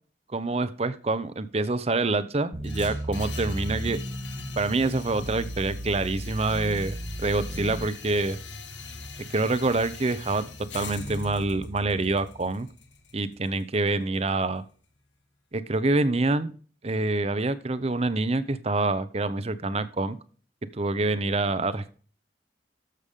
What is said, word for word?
cómo después cómo empieza a usar el hacha y ya cómo termina que para mí esa fue otra victoria clarísima de, de Godzilla porque creo recordar que dejaba totalmente mal, mal herido a Kong y tienen que venir a... eh, creo que venían, eh, había creo que una niña que estaba, que era muy cercana a Kong, que tuvo que venir a, a res-